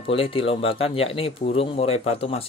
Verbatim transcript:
boleh dilombakan, yakni burung murai batu masing